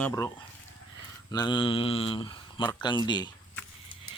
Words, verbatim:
Nga bro, ng markang D